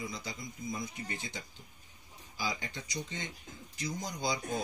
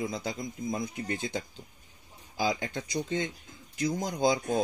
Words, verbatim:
না, তখন মানুষটি বেঁচে থাকতো। আর একটা চোখে টিউমার হওয়ার পর